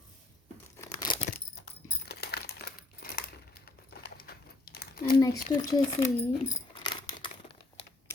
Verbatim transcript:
and next వచ్చేసి